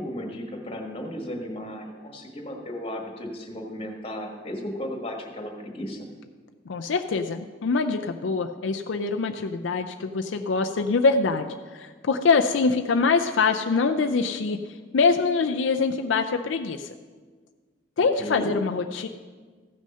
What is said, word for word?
Uma dica para não desanimar e conseguir manter o hábito de se movimentar, mesmo quando bate aquela preguiça? Com certeza, uma dica boa é escolher uma atividade que você gosta de verdade, porque assim fica mais fácil não desistir, mesmo nos dias em que bate a preguiça. Tente fazer Boa. uma rotina.